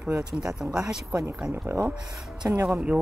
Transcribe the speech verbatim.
보여준다던가 하실 거니까요. 전요금 요